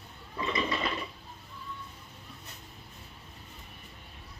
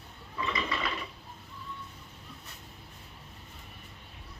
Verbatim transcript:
(no speech)